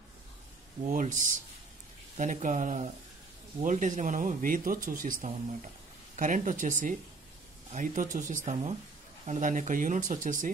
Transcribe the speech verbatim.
Volts. దాని యొక్క వోల్టేజ్ని మనము వీతో సూచిస్తాం అన్నమాట. కరెంట్ వచ్చేసి ఐతో సూచిస్తాము. అండ్ దాని యొక్క యూనిట్స్ వచ్చేసి